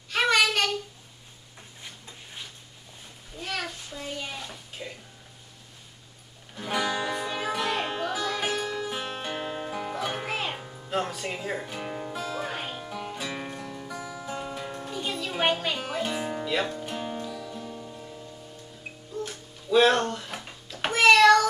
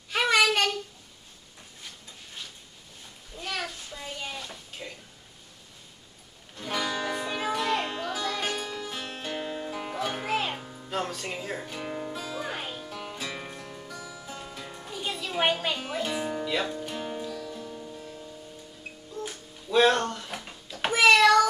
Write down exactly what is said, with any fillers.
Hi, Landon. Now spray it. Okay. Sing over there. Go there. Over there. No, I'm gonna sing it here. Why? Because you like my voice? Yep. Well.